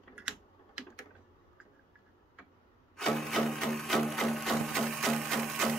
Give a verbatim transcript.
(no speech)